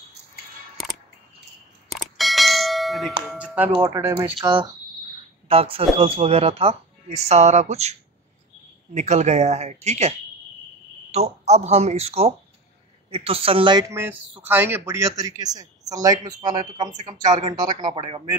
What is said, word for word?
ये देखिए जितना भी वाटर डैमेज का डार्क सर्कल्स वगैरह था ये सारा कुछ निकल गया है। ठीक है, तो अब हम इसको एक तो सनलाइट में सुखाएंगे बढ़िया तरीके से। सनलाइट में सुखाना है तो कम से कम चार घंटा रखना पड़ेगा। मेरे